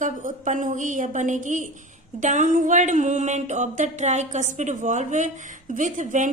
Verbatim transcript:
तब उत्पन्न होगी या बनेगी downward movement of the tricuspid valve with